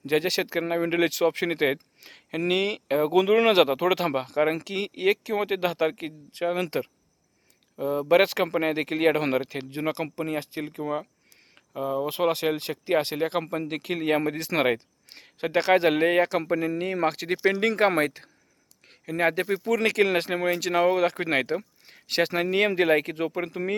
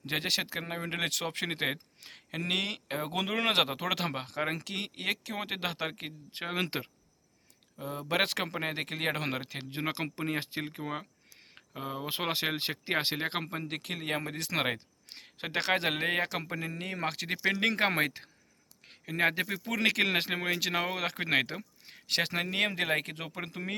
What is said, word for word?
ज्या ज्या शेतकऱ्यांना विंडोलेजचं ऑप्शन येत आहेत यांनी गोंधळून न जाता थोडं थांबा, कारण की एक किंवा ते दहा तारखेच्या नंतर बऱ्याच कंपन्या देखील ॲड होणार आहेत. जुना कंपनी असतील किंवा वसोल असेल, शक्ती असेल, या कंपनी देखील यामध्ये दिसणार आहेत. सध्या काय झालं आहे, या कंपन्यांनी मागचे जे पेंडिंग काम आहेत यांनी अद्याप पूर्ण केले नसल्यामुळे यांची नावं दाखवित नाहीत. शासनाने नियम दिला आहे की जोपर्यंत तुम्ही